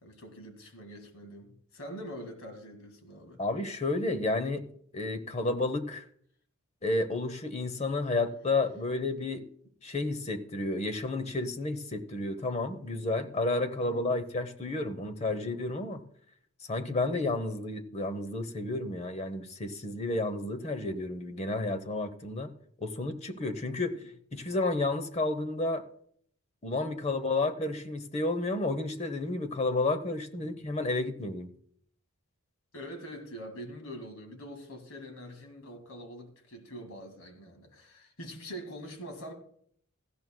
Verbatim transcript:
Hani çok iletişime geçmediğim. Sen de mi öyle tercih ediyorsun abi? Abi şöyle yani e, kalabalık e, oluşu insanı hayatta böyle bir şey hissettiriyor. Yaşamın içerisinde hissettiriyor. Tamam, güzel. Ara ara kalabalığa ihtiyaç duyuyorum. Onu tercih ediyorum ama sanki ben de yalnızlığı, yalnızlığı seviyorum ya. Yani bir sessizliği ve yalnızlığı tercih ediyorum gibi. Genel hayatıma baktığımda o sonuç çıkıyor. Çünkü hiçbir zaman yalnız kaldığında ulan bir kalabalığa karışayım isteği olmuyor ama o gün işte dediğim gibi kalabalığa karıştım, dedik ki hemen eve gitmeliyim. Evet evet ya benim de öyle oluyor. Bir de o sosyal enerjini de o kalabalık tüketiyor bazen yani. Hiçbir şey konuşmasam